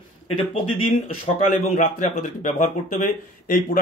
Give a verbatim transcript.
এটা প্রতিদিন সকাল এবং রাত্রে আপনাদেরকে ব্যবহার করতে হবে। এই